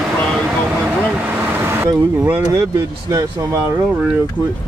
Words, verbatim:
So we're gonna run that bitch and snatch something out of there real quick.